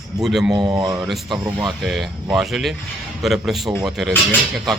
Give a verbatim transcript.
Будемо реставрувати важелі, перепресовувати резинки. Так,